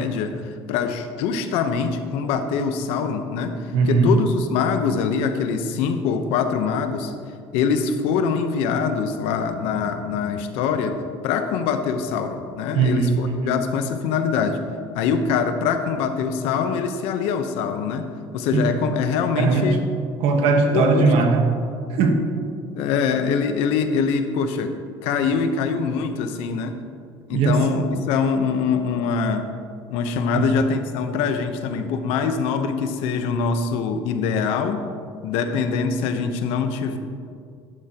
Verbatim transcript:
para justamente combater o Sauron, né? Uhum. Porque todos os magos ali, aqueles cinco ou quatro magos, eles foram enviados lá na, na história para combater o Sauron, né? Uhum. Eles foram enviados com essa finalidade. Aí o cara, para combater o Sauron, ele se alia ao Sauron, né? Ou seja, é, é realmente... É contraditório demais. É, ele, ele, ele, poxa, caiu e caiu muito, assim, né? Então, yes. isso é um, um, uma, uma chamada de atenção para a gente também. Por mais nobre que seja o nosso ideal, dependendo se a gente não tiver